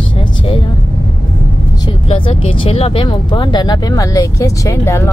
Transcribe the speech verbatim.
chế chế đó chụp là rất kỹ chế là bé một bón đã nó bé mà lấy cái chế đã lo